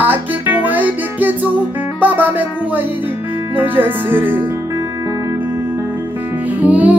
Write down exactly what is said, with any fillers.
Aqui com a ibikitu, baba me com a iri, não já serei.